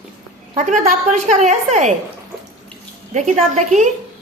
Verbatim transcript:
ফাতিমা দাঁত পরিষ্কার হয়েছে? দেখি দাঁত দেখি।